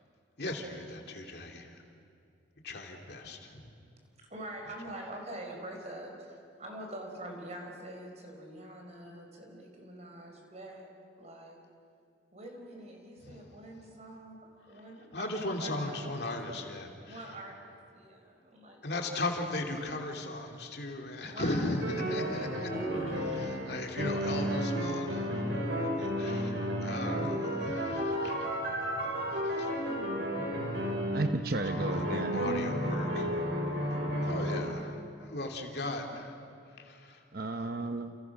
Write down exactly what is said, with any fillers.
Yes, I get that too, Jackie. You try your best. Right, I'm like, okay, Bertha, I'm gonna go from Beyonce to Rihanna to Nicki Minaj back. Like, wait a minute, he said one song, one. Not just one song, just one artist, yeah. One artist, yeah. Like, and that's tough if they do cover songs too, man. Like, if you know Elvis, well, I could try to go with that. Body of work. Oh yeah. Who else you got? Um.